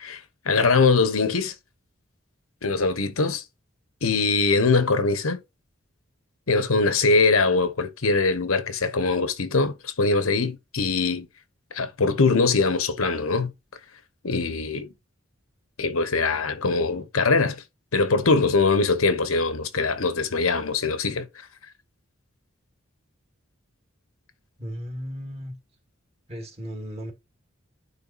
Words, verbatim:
Agarramos los dinkies, los autitos, y en una cornisa, digamos con una acera o cualquier lugar que sea como angostito, los poníamos ahí y ah, por turnos íbamos soplando, ¿no? Y, y pues era como carreras, pero por turnos, no al mismo tiempo, sino nos queda, nos desmayábamos sin oxígeno. Mm, pues no, no.